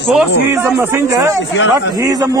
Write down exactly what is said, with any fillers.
course, he is a messenger, but he is a